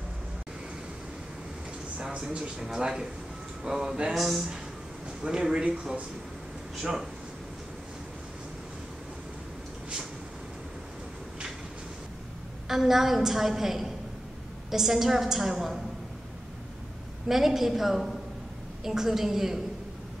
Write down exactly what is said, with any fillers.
Sounds interesting. I like it. Well then, yes. Let me read it closely. Sure. I'm now in Taipei, the center of Taiwan. Many people, including you,